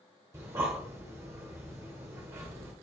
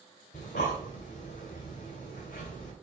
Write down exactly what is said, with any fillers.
(no speech)